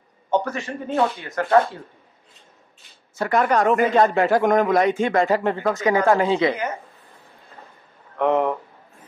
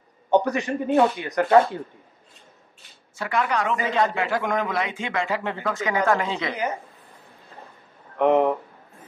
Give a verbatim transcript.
Opposition की नहीं होती है, सरकार की होती है। सरकार का आरोप है कि आज बैठक उन्होंने बुलाई थी, बैठक में विपक्ष के नेता नहीं गए।